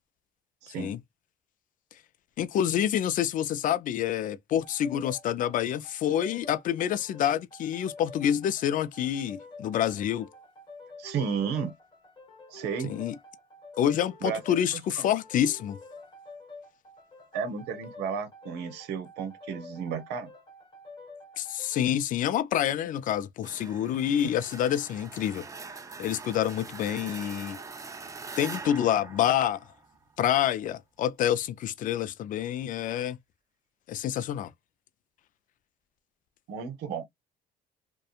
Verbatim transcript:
Sim. Inclusive, não sei se você sabe, é, Porto Seguro, uma cidade na Bahia, foi a primeira cidade que os portugueses desceram aqui no Brasil. Sim, sei. Sim. Hoje é um ponto turístico fortíssimo. É, muita gente vai lá conhecer o ponto que eles desembarcaram. Sim, sim, é uma praia, né, no caso, Porto Seguro, e a cidade, assim, é incrível. Eles cuidaram muito bem e tem de tudo lá, bar, praia, hotel cinco estrelas também, é, é sensacional. Muito bom.